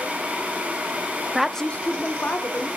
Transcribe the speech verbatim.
Perhaps use two point five again.